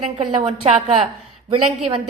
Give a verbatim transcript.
ஒன்றாக விளங்கி வந்த